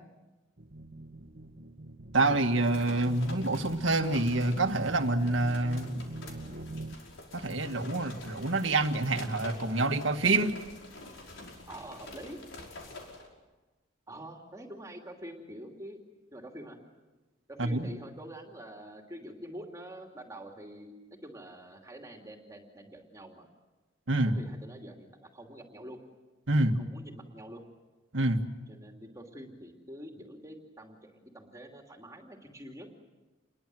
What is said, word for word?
Tao thì uh, muốn bổ sung thêm thì uh, có thể là mình uh, có thể rủ rủ nó đi ăn chẳng hạn, hoặc là cùng nhau đi coi phim. Ờ hợp lý. Ờ đấy đúng hay, coi phim kiểu cái nhưng mà coi phim hả? Coi phim ừ. thì thôi cố gắng là cứ giữ cái mood nó ban đầu, thì nói chung là hai đứa đang đang đang đang giận nhau mà. Ừ. Thì hai đứa nó giờ hiện tại là không có gặp nhau luôn. Ừ. Không muốn nhìn mặt nhau luôn. Ừ. Cho nên đi coi phim thì cứ giữ cái tâm trạng, cái tâm thế nó thoải mái, nó chill chill nhất.